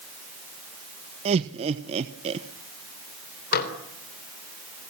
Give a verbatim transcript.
(no speech)